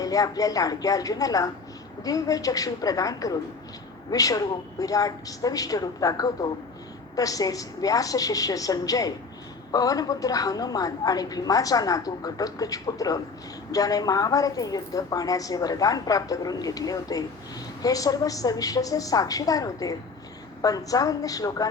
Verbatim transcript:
आपल्या लाडक्या अर्जुनाला दिव्य चक्षु प्रदान करून विश्वरूप विराट स्तविष्ट रूप दाखवतो. तसेच व्यास शिष्य संजय, पवनपुत्र हनुमान आणि भीमाचा नातू घटोत्कच पुत्र ज्याने महाभारती युद्ध पाहण्याचे वरदान प्राप्त करून घेतले होते, हे सर्व सविष्टचे साक्षीदार होते. पंचावन्न श्लोकांत